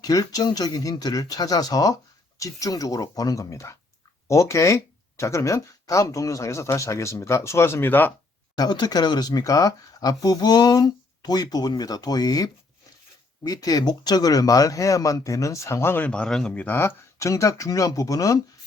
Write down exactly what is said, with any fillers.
결정적인 힌트를 찾아서 집중적으로 보는 겁니다. 오케이. 자, 그러면 다음 동영상에서 다시 하겠습니다. 수고하셨습니다. 자, 어떻게 하려고 그랬습니까? 앞부분 도입 부분입니다. 도입. 밑에 목적어를 말해야만 되는 상황을 말하는 겁니다. 정작 중요한 부분은